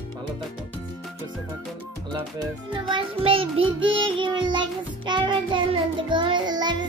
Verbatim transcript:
ভালো থাকুন, সুস্থ থাকুন, আল্লাহ হাফেজ।